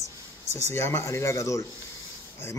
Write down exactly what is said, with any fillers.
Se, se llama Alel Hagadol. Además,